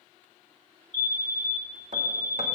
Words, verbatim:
(no speech)